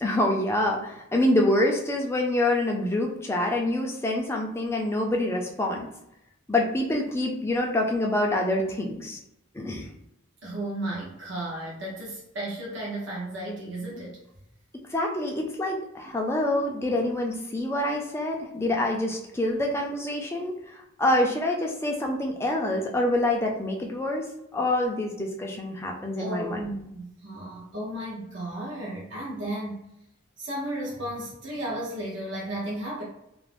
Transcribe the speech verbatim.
Oh, yeah. I mean, the worst is when you're in a group chat and you send something and nobody responds. But people keep, you know, talking about other things. Oh my god, that's a special kind of anxiety, isn't it? Exactly. It's like, hello, did anyone see what I said? Did I just kill the conversation? Or should I just say something else? Or will I that make it worse? All this discussion happens in my mind. Oh, huh. Oh my god. And then someone responds three hours later like nothing happened.